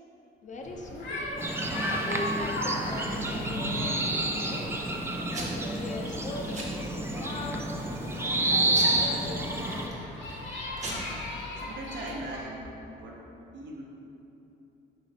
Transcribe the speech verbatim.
Very soon, things like technology will make our careers more easy. Sampai China ya buat bikin